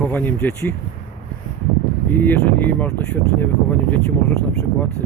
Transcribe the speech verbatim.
wychowaniem dzieci. I jeżeli masz doświadczenie w wychowaniu dzieci, możesz na przykład